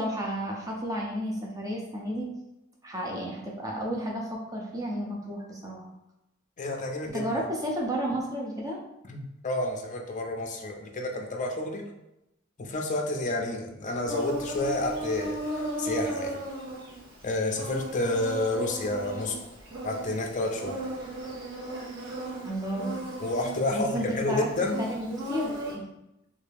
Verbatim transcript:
ه هاطلع يعني سفرية السنة دي، ح يعني هتبقى أول حاجة أفكر فيها هي مطروح بصراحة. هي هتعجبك أنت جدا. جربت تسافر برا مصر قبل كده؟ اه انا سافرت بره مصر قبل كده، كان تبع شغلي، وفي نفس الوقت يعني انا زودت شويه قعدت سياحه يعني. آه سافرت آه روسيا موسكو، قعدت هناك ثلاث شهور. الله. ورحت بقى حفل كان بتسافر حلو ساعات جدا. ساعات كتير ولا إيه؟